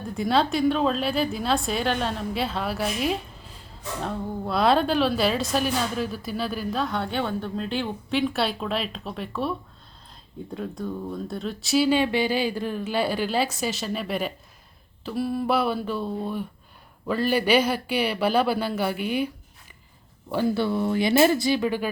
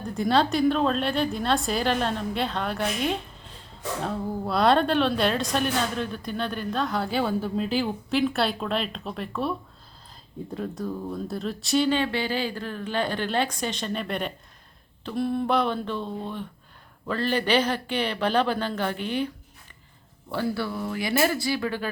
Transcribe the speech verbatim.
ಅದು ದಿನ ತಿಂದರೂ ಒಳ್ಳೆಯದೇ, ದಿನ ಸೇರಲ್ಲ ನಮಗೆ. ಹಾಗಾಗಿ ನಾವು ವಾರದಲ್ಲಿ ಒಂದು ಎರಡು ಸಲಿನಾದರೂ ಇದು ತಿನ್ನೋದ್ರಿಂದ, ಹಾಗೆ ಒಂದು ಮಿಡಿ ಉಪ್ಪಿನಕಾಯಿ ಕೂಡ ಇಟ್ಕೋಬೇಕು. ಇದ್ರದ್ದು ಒಂದು ರುಚಿನೇ ಬೇರೆ, ಇದ್ರ ರಿಲ್ಯಾ ರಿಲ್ಯಾಕ್ಸೇಷನ್ನೇ ಬೇರೆ. ತುಂಬ ಒಂದು ಒಳ್ಳೆ ದೇಹಕ್ಕೆ ಬಲ ಬಂದಂಗಾಗಿ ಒಂದು ಎನರ್ಜಿ ಬಿಡುಗಡೆ